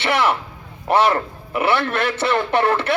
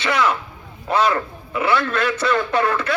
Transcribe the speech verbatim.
और रंग भेद से ऊपर उठ के